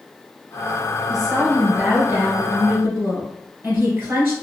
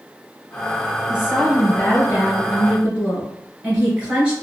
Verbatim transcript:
He saw him bow down under the blow, and he clenched